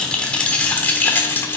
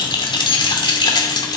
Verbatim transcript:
(no speech)